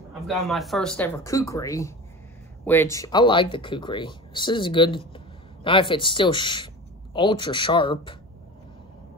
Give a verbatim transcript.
I've got my first ever kukri, which I like the kukri. This is a good knife. It's still sh ultra sharp.